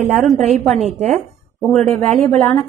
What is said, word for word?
எல்லாரும் ட்ரை பண்ணிட்டு உங்களுடைய வேல்யூபிளான